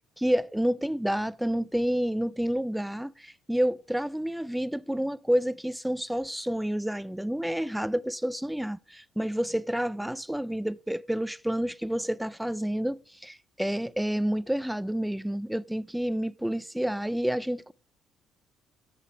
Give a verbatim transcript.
que não tem data, não tem, não tem lugar, e eu travo minha vida por uma coisa que são só sonhos ainda. Não é errado a pessoa sonhar, mas você travar a sua vida pe- pelos planos que você está fazendo é, é muito errado mesmo. Eu tenho que me policiar e a gente